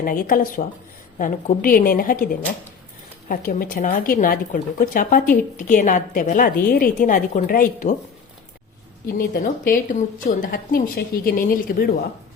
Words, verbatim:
ಚೆನ್ನಾಗಿ ಕಲಸುವ. ನಾನು ಕೊಬ್ಬರಿ ಎಣ್ಣೆನ ಹಾಕಿದ್ದೇನೆ. ಹಾಕಿ ಒಮ್ಮೆ ಚೆನ್ನಾಗಿ ನಾದಿಕೊಳ್ಬೇಕು. ಚಪಾತಿ ಹಿಟ್ಟಿಗೆ ನಾದ್ತೇವಲ್ಲ ಅದೇ ರೀತಿ ನಾದಿಕೊಂಡ್ರೆ ಆಯಿತು. ಇನ್ನಿದನ್ನು ಪ್ಲೇಟ್ ಮುಚ್ಚಿ ಒಂದು ಹತ್ತು ನಿಮಿಷ ಹೀಗೆ ನೆನೆಲಿಕ್ಕೆ ಬಿಡುವ.